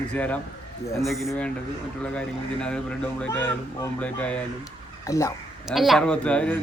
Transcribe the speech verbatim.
ചേരാം. എന്തെങ്കിലും വേണ്ടത് മറ്റുള്ള കാര്യങ്ങൾ ബ്രെഡ് ഓംപ്ലേറ്റ് ആയാലും ഓംപ്ലേറ്റ് ആയാലും എല്ലാം സർവത്ത്